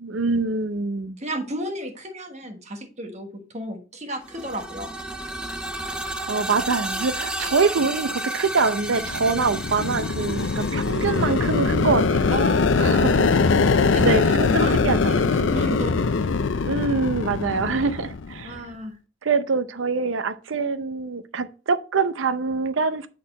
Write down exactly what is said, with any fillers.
음. 그냥 부모님이 크면은 자식들도 보통 키가 크더라고요. 어 맞아요. 그 저희 부모님은 그렇게 크지 않은데 저나 오빠나 그 약간 평균만큼 큰 것 같아요. 네. 그것도 신기하죠. 음 맞아요. 아. 그래도 저희 아침 각 쪼끔 잠자는 습